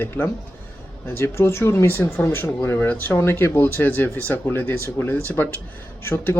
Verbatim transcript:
দেখলাম যে প্রচুর মিস ইনফরমেশন ঘুরে বেড়াচ্ছে। অনেকে বলছে যে ভিসা খুলে দিয়েছে খুলে দিয়েছে বাট সত্যি